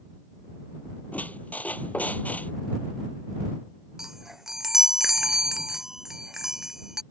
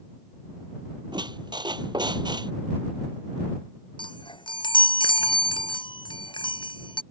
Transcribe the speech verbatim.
(no speech)